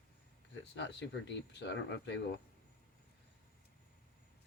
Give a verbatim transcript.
because it's not super deep, so I don't know if they will